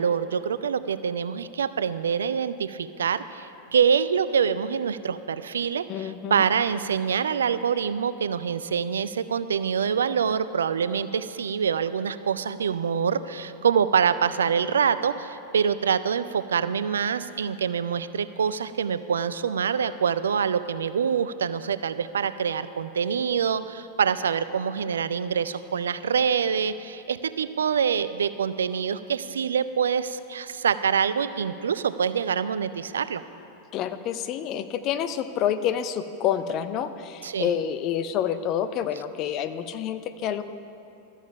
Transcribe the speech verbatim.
valor. Yo creo que lo que tenemos es que aprender a identificar qué es lo que vemos en nuestros perfiles Ujú. para enseñar al algoritmo que nos enseñe ese contenido de valor. Probablemente sí, veo algunas cosas de humor como para pasar el rato, pero trato de enfocarme más en que me muestre cosas que me puedan sumar de acuerdo a lo que me gusta, no sé, tal vez para crear contenido, para saber cómo generar ingresos con las redes, este tipo de, de contenidos que sí le puedes sacar algo y que incluso puedes llegar a monetizarlo. Claro que sí, es que tiene sus pros y tiene sus contras, ¿no? Sí. Eh, y sobre todo que, bueno, que hay mucha gente que a lo